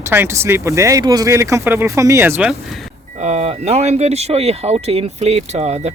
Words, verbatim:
trying to sleep on there. It was really comfortable for me as well. Uh, now I'm going to show you how to inflate uh, the